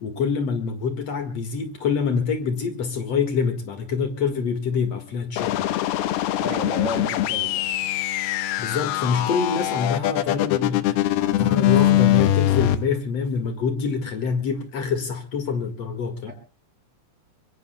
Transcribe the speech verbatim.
وكل ما المجهود بتاعك بيزيد كل ما النتائج بتزيد، بس لغايه ليميت بعد كده الكيرف بيبتدي يبقى فلات شويه. ايوه ده اللي هو البلاتو ده. بالظبط، فمش كل الناس عندها عندها الرغبه ان هي تبذل مية في المية من المجهود دي اللي تخليها تجيب اخر سحتوفه من الدرجات، فاهم؟